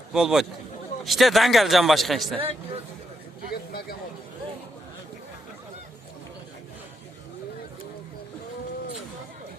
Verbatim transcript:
Bol bol. İşte dan geleceğim başka işte.